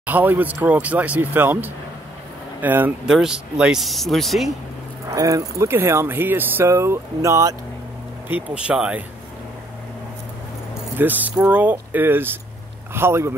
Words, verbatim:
Hollywood squirrel, because he likes to be filmed. And there's Lace Lucy. And look at him. He is so not people shy. This squirrel is Hollywood.